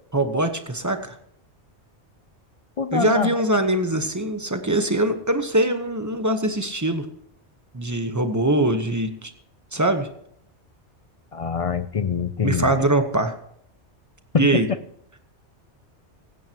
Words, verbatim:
robótica, saca? Eu já vi uns animes assim, só que assim, eu, não- eu não sei, eu não, não gosto desse estilo de robô, de, de- sabe? Ah, entendi, Me entendi. faz dropar. E aí?